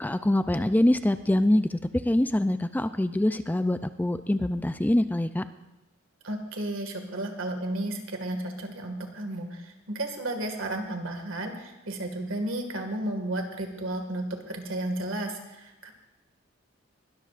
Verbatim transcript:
Kak, aku ngapain aja nih setiap jamnya gitu. Tapi kayaknya saran dari Kakak oke juga sih Kak buat aku implementasiin ya kali ya Kak? Oke, syukurlah kalau ini sekiranya cocok ya untuk kamu. Mungkin sebagai saran tambahan, bisa juga nih kamu membuat ritual penutup kerja yang jelas.